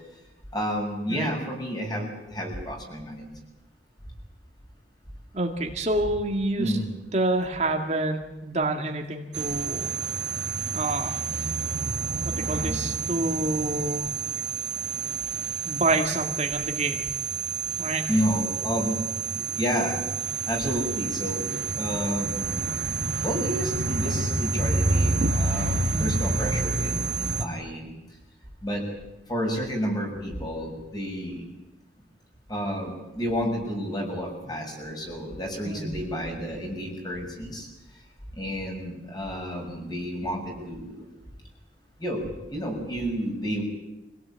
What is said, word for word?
Um, yeah, for me, I have have it crossed my mind. Okay, so you Hmm. still haven't done anything to uh what they call this, to buy something on the game, right? No, um, yeah, absolutely. So, um, well, you just you just enjoy the game. Um, there's no pressure in in buying, but for a certain number of people, they um they wanted to level up faster. So that's the reason they buy the in-game currencies, and um, they wanted to, yo, you know, you they